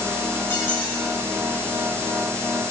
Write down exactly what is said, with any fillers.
(no speech)